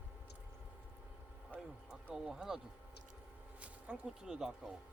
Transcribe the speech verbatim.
아유, 아까워. 하나도. 한 코트라도 아까워.